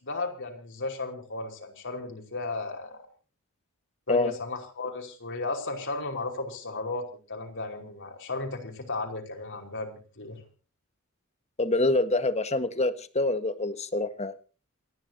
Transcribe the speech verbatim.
دهب يعني مش زي شرم خالص، يعني شرم اللي فيها الدنيا اه. سماح خالص، وهي أصلا شرم معروفة بالسهرات والكلام ده، يعني شرم تكلفتها عالية كمان عن دهب بكتير. طب بالنسبة للدهب، عشان ما طلعتش ده ولا ده خالص الصراحة يعني.